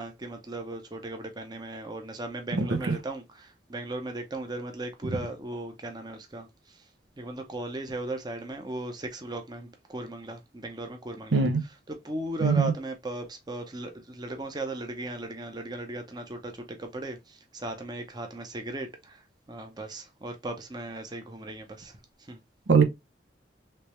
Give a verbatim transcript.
कि मतलब छोटे कपड़े पहनने में। और नशा मैं बेंगलोर में रहता हूँ, बेंगलोर में देखता हूँ उधर मतलब एक पूरा वो क्या नाम है उसका, एक मतलब कॉलेज है उधर साइड में, वो सिक्स ब्लॉक में, कोरमंगला, बेंगलोर में कोरमंगला में। हम्म। तो पूरा रात में पब्स पब्स, लड़कों से ज़्यादा लड़कियां लड़कियां लड़कियां लड़कियां, इतना छोटा छोटे कपड़े, साथ में एक हाथ में सिगरेट, बस, और पब्स में ऐसे ही घूम रही हैं बस। हम्म। और